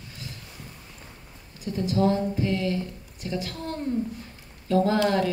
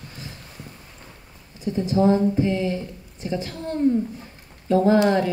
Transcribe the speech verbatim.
어쨌든 저한테 제가 처음 영화를